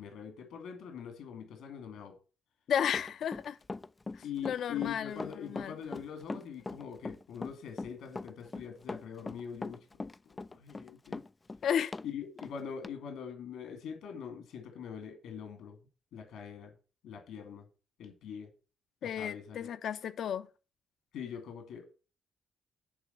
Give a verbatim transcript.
me reventé por dentro, al menos si vomito sangre no me ahogo. Y, lo normal, y cuando, lo normal. Y cuando yo abrí los ojos y vi como que unos sesenta, setenta estudiantes alrededor mío, yo y, y cuando, y cuando me siento, no, siento que me duele el hombro, la cadera, la pierna, el pie, la te, cabeza. Te sacaste todo. Sí, yo como que